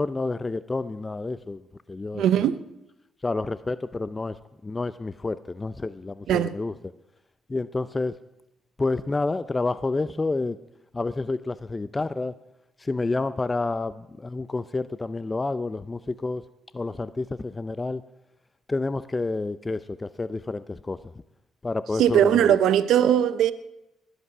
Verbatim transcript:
no de reggaetón ni nada de eso, porque yo, uh-huh. o sea, los respeto, pero no es, no es mi fuerte, no es el, la música claro. que me gusta. Y entonces, pues nada, trabajo de eso, eh, a veces doy clases de guitarra, si me llaman para un concierto también lo hago, los músicos o los artistas en general, tenemos que, que eso, que hacer diferentes cosas para poder... Sí, pero bueno, lo bonito de